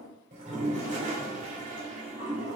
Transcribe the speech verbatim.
(no speech)